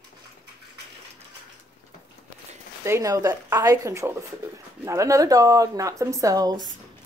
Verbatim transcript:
They know that I control the food, not another dog, not themselves.